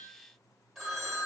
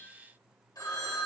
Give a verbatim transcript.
(no speech)